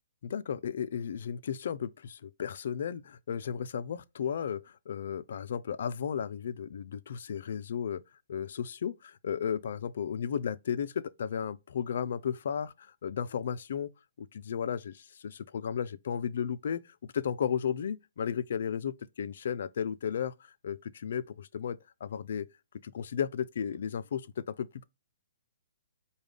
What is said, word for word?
D'accord et et et j'ai j'ai une question un peu plus, heu, personnelle. Heu, j'aimerais savoir toi, heu heu, par exemple, avant l'arrivée de de de tous ces réseaux, heu heu, sociaux, heu heu, par exemple, au au niveau de la télé, est-ce que tu tu avais un programme un peu phare, heu, d'information où tu disais: «Voilà, j'ai ce ce programme-là, j'ai pas envie de le louper» ou peut-être encore aujourd'hui, malgré qu'il y a les réseaux, peut-être qu'il y a une chaîne à telle ou telle heure, heu, que tu mets pour justement être avoir des que tu considères peut-être que les infos sont peut-être un peu plus